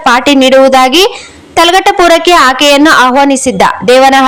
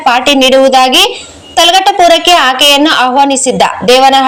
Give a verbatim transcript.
Party ನೀಡುವುದಾಗಿ ತಲಘಟ್ಟಪುರಕ್ಕೆ ಆಕೆಯನ್ನು ಆಹ್ವಾನಿಸಿದ್ದ. ದೇವನ